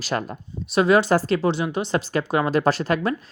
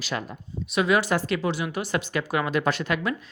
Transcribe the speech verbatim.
ইনশাআল্লাহ। So viewers, আজকে পর্যন্ত। সাবস্ক্রাইব করে আমাদের পাশে থাকবেন।